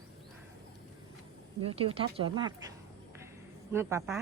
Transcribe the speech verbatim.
วิวทิวทัศน์สวยมากเมืองป่าป๊า